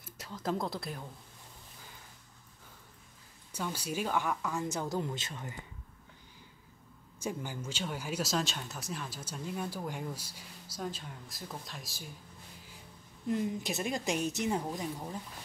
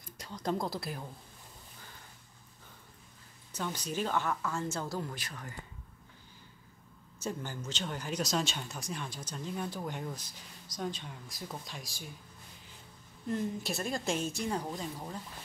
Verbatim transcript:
哇，感覺都幾好。暫時呢個晏晏晝都唔會出去，即係唔係唔會出去喺呢個商場。頭先行咗陣，一陣間都會喺個商場書局睇書。嗯，其實呢個地氈係好定唔好咧？